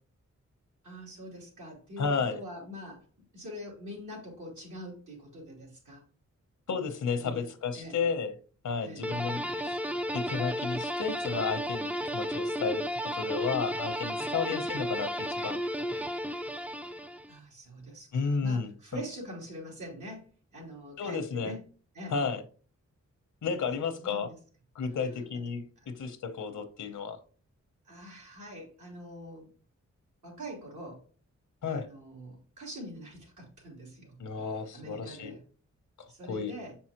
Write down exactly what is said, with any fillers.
ああ、そうですか。っていうこはい。とは、まあ、それをみんなとこう違うっていうことでですか？そうですね、差別化しえて、はい、え、ええ。自分ので手書きにして、その相手に気持ちを伝えるってことでは、相手に伝わりやすいのかなって一番。ああ、そうですうか。まあ、ーん、そフレッシュかもしれませんね。あの、そうかえですね。ってね。ええ。はい。何かありますか？そうですか。具体的に移した行動っていうのは。あ、はい。あの、若い頃、あはい。の、歌手になりたかったんですよ、ああ、素アメ晴らしい。リカで。かっそこいい。れで